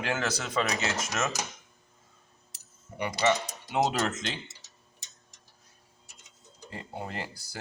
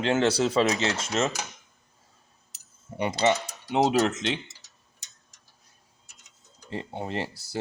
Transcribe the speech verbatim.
On vient de laisser faire le gauge là. On prend nos deux clés. Et on vient